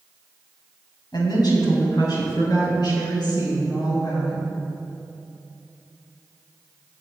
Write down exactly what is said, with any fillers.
And then she told him how she'd forgotten Cherry's seed all about him.